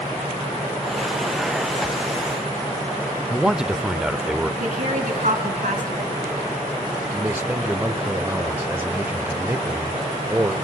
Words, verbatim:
I wanted to find out if they were... They carried the coffin past it. You may spend your monthly allowance as an agent at Maple, or